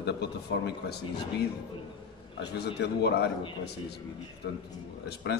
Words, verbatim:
da plataforma em que vai ser exibido, às vezes até do horário em que vai ser exibido. E, portanto, a esperança